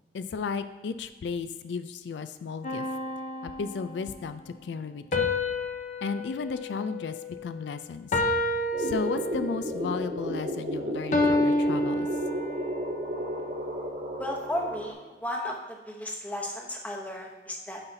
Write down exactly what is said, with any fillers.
It's like each place gives you a small gift, a piece of wisdom to carry with you. And even the challenges become lessons. So, what's the most valuable lesson you've learned from your travels? Well, for me, one of the biggest lessons I learned is that